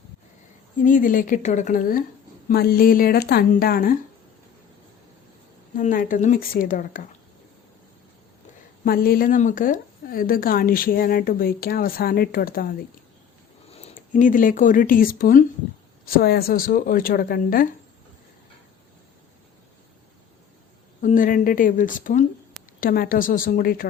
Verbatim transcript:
ഇനി ഇതിലേക്ക് ഇട്ട് കൊടുക്കുന്നത് മല്ലിയിലയുടെ തണ്ടാണ്. നന്നായിട്ടൊന്ന് മിക്സ് ചെയ്ത് കൊടുക്കാം. മല്ലിയില നമുക്ക് ഇത് ഗാർണിഷ് ചെയ്യാനായിട്ട് ഉപയോഗിക്കാം. അവസാനം ഇട്ട് കൊടുത്താൽ മതി. ഇനി ഇതിലേക്ക് ഒരു ടീസ്പൂൺ സോയാ സോസ് ഒഴിച്ചു കൊടുക്കുന്നുണ്ട്. ഒന്ന് രണ്ട് ടേബിൾ സ്പൂൺ ടൊമാറ്റോ സോസും കൂടി ഇട്ട്